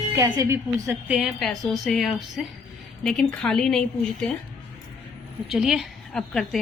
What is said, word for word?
कैसे भी पूछ सकते हैं, पैसों से या उससे, लेकिन खाली नहीं पूछते हैं। तो चलिए अब करते हैं